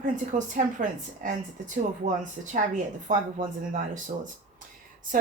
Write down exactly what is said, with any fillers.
Pentacles, Temperance, and the Two of Wands, the Chariot, the Five of Wands, and the Nine of Swords. So